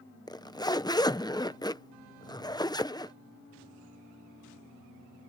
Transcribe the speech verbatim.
(no speech)